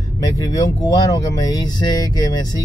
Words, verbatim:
Me escribió un cubano que me dice que me sigue